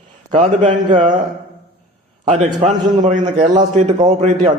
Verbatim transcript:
card bank അതിന്റെ expansion എന്ന് പറയുന്ന കേരള സ്റ്റേറ്റ് കോഓപ്പറേറ്റീവ്